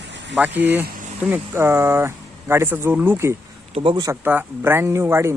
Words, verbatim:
बाकी तुम्ही गाडीचा जो लुक आहे तो बघू शकता, ब्रँड न्यू गाडी